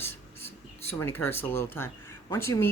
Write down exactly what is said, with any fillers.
so many cards, so little time. Once you meet